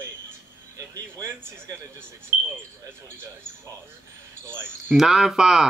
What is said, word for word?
If he wins, he's gonna just explode. That's what he does. Pause. So like nine five.